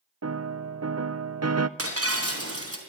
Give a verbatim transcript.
(no speech)